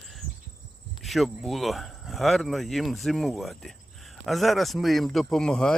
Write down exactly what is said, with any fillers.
щоб було гарно їм зимувати. А зараз ми їм допомагаємо.